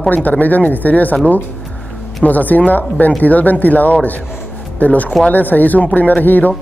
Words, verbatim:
Por intermedio del Ministerio de Salud nos asigna veintidós ventiladores, de los cuales se hizo un primer giro